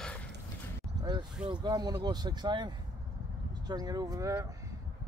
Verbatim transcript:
Right, let's go. I'm gonna go six iron. Just chucking it over there.